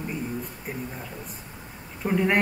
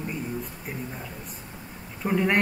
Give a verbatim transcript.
be used anywhere else. twenty-nine